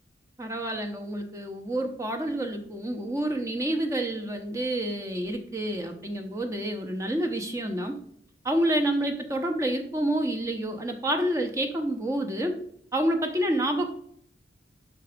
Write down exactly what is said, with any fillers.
பரவால்லங்க. உங்களுக்கு ஒவ்வொரு பாடல்களுக்கும் ஒவ்வொரு நினைவுகள் வந்து இருக்கு அப்படிங்கும்போது ஒரு நல்ல விஷயம் தான். அவங்கள நம்ம இப்ப தொடர்புல இருக்கோமோ, இல்லையோ, அந்த பாடல்கள் கேட்கும்போது அவங்கள பத்தின ஞாபகம்